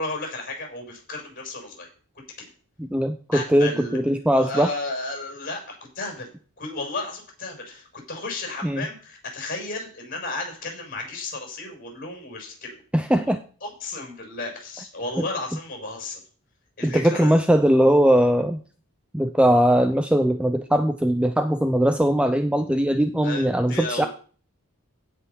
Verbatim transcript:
اقول لك على حاجه، هو بيفكرني بنفسي وانا صغير كنت كده. لا كنت ايه كنت اهبل. بتعيش مع اشباح؟ آه لا كنت اهبل، كنت والله العظيم كنت اهبل. كنت اخش مم. الحمام اتخيل ان انا قاعد اتكلم مع جيش صراصير وبقول لهم وبشتكي لهم، اقسم بالله والله العظيم ما بهزر. انت فاكر الفكره المشهد اللي هو بتاع المشهد اللي كانوا بيتحاربوا في بيحاربوا في المدرسه وهم قالعين مالطه دي؟ يا دين امي، انا ما شفتش يا